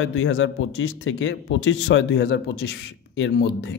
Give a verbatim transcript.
দুই হাজার পঁচিশ থেকে পঁচিশ ছয় দুই হাজার পঁচিশ এর মধ্যে।